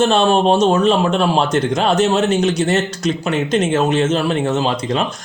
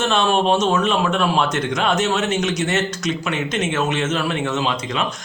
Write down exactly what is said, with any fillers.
நாம் வந்து ஒன்றில் மட்டும் நம்ம மாற்றிருக்கிறேன். அதே மாதிரி நீங்களுக்கு இதே கிளிக் பண்ணிக்கிட்டு நீங்கள் உங்களுக்கு எது வேணுமோ நீங்கள் வந்து மாற்றிக்கலாம்.